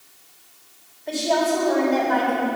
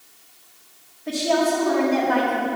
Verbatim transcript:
But she also learned that by